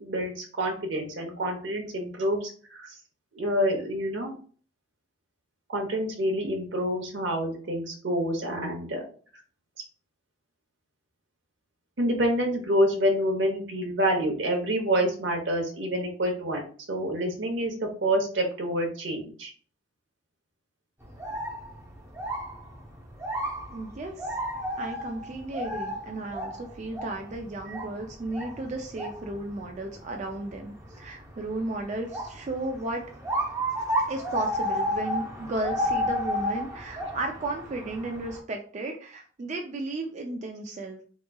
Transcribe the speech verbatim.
builds confidence, and confidence improves, uh, you know, confidence really improves how the things goes, and uh, independence grows when women feel valued. Every voice matters, even a quiet one. So listening is the first step toward change. Yes, I completely agree, and I also feel that the young girls need to the safe role models around them. Role models show what is possible when girls see the women are confident and respected. They believe in themselves.